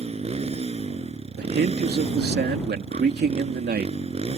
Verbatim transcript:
The hint is of the sand when creaking in the night.